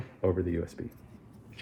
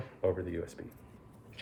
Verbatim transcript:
over the U S B.